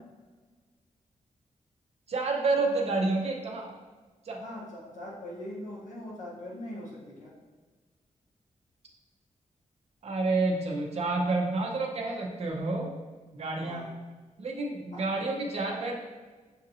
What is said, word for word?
चार पैर होते गाड़ियों के, कहाँ चार चार पहिए ही तो होते हैं, वो चार पैर नहीं हो सकते क्या? अरे चलो चार पैर, हाँ चलो कह सकते हो गाड़ियां, लेकिन गाड़ियों के चार पैर